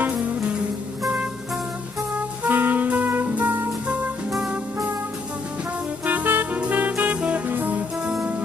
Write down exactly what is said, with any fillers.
(no speech)